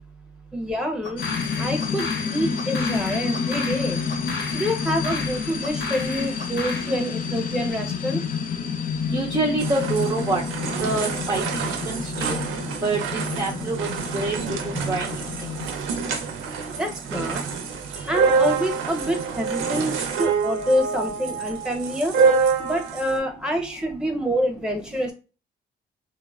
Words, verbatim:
Yum! I could eat injera every day. Do you have a go-to dish when you go to an Ethiopian restaurant? Usually the Doro one, the spicy chicken stew, but this saplo was a great way to try new things. That's smart. I'm always a bit hesitant to order something unfamiliar, but uh, I should be more adventurous.